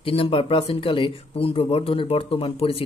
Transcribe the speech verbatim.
তিন নম্বর প্রাচীনকালে পুণ্ড্রবর্ধনের বর্তমান পরিচিতি।